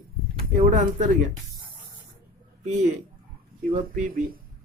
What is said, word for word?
एवढं अंतर घ्या, पी ए किंवा पी बी